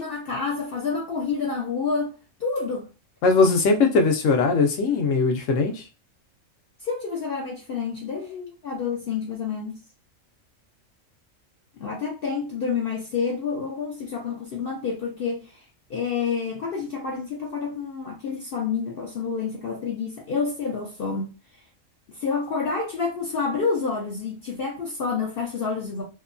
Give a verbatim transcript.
na casa, fazendo a corrida na rua, tudo. Mas você sempre teve esse horário assim, meio diferente? Sempre tive esse horário meio diferente, desde adolescente, mais ou menos. Eu até tento dormir mais cedo, eu consigo, só que eu não consigo manter, porque é, quando a gente acorda, a gente sempre acorda com aquele soninho, aquela sonolência, aquela preguiça. Eu cedo ao sono. Se eu acordar e tiver com sono, abrir os olhos e tiver com sono, eu fecho os olhos e vou